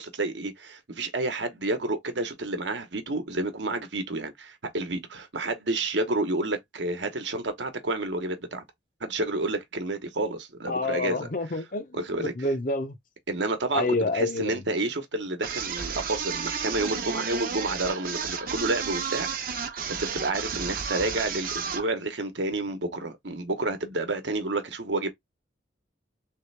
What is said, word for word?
تلاقي إيه، ما فيش أي حد يجرؤ كده يشوط اللي معاه فيتو زي ما يكون معاك فيتو يعني، حق الفيتو، ما حدش يجرؤ يقول لك هات الشنطة بتاعتك واعمل الواجبات بتاعتك، ما حدش يجرؤ يقول لك الكلمات دي خالص، ده بكرة آه إجازة، واخد بالك؟ بالضبط. إنما طبعًا كنت أيوه، بتحس إن أنت أيوه. إيه، شُفت اللي داخل قفص المحكمة يوم الجمعة، يوم الجمعة ده رغم إنه كان بيبقى كلّه لعب وبتاع، بس بتبقى عارف إن أنت راجع للأسبوع الرخم تاني من بُكرة، من بُكرة هتبدأ بقى تاني يقولوا لك شوف واجب